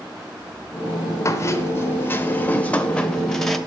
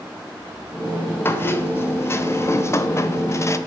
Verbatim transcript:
(no speech)